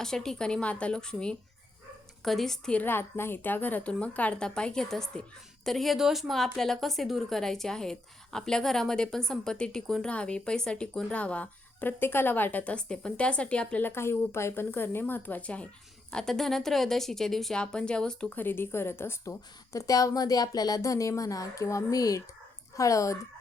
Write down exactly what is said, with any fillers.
अशा ठिकाणी माता लक्ष्मी कधी स्थिर राहत नाही, त्या घरातून मग काढता पाय घेत असते. तर हे दोष मग आपल्याला कसे दूर करायचे आहेत? आपल्या घरामध्ये पण संपत्ती टिकून राहावी, पैसा टिकून राहावा प्रत्येकाला वाटत असते, पण त्यासाठी आपल्याला काही उपाय पण करणे महत्त्वाचे आहे. आता धनत्रयोदशीच्या दिवशी आपण ज्या वस्तू खरेदी करत असतो तर त्यामध्ये आपल्याला धने म्हणा किंवा मीठ, हळद,